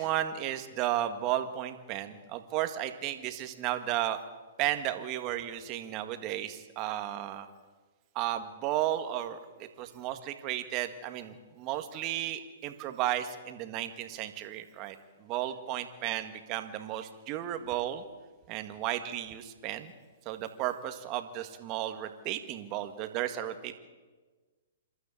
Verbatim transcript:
one is the ballpoint pen. Of course, I think this is now the pen that we were using nowadays. Uh, a ball, or it was mostly created, I mean, mostly improvised in the nineteenth century, right? Ballpoint pen became the most durable and widely used pen. So the purpose of the small rotating ball, there- there's a rotating